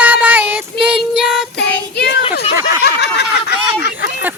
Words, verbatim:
Mabait ninyo. Thank you.